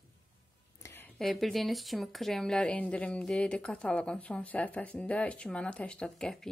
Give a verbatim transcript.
Bildiyiniz kimi kremlər endirimli idi. Kataloqun son səhifəsində iki manat səksən qəpik